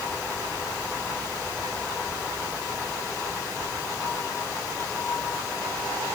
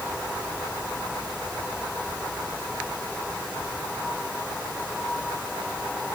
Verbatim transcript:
(no speech)